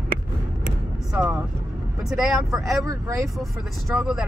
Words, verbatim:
So, but today I'm forever grateful for the struggle that